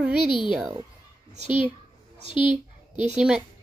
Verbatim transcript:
video. See, see, do you see my?